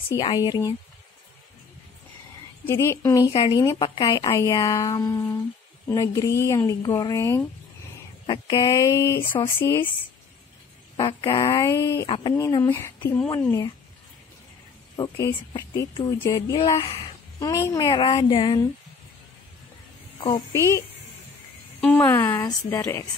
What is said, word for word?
si airnya. Jadi mie kali ini pakai ayam negeri yang digoreng, pakai sosis, pakai apa nih namanya, timun ya. Oke, seperti itu jadilah mie merah dan kopi emas dari X